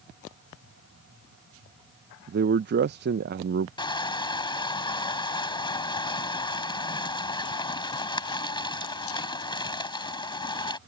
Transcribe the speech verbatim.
They were dressed in admirable...